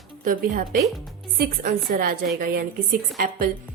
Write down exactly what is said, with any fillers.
तो अभी यहाँ पे सिक्स आंसर आ जाएगा, यानी कि सिक्स एप्पल